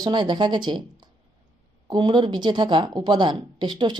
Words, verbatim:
গবেষণায় দেখা গেছে কুমড়োর বীজে থাকা উপাদান টেস্টোস্টেরন